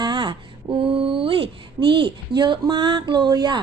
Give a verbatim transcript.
อุ้ยนี่เยอะมากเลยอ่ะ